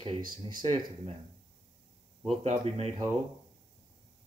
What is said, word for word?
case, and he saith to the man, Wilt thou be made whole?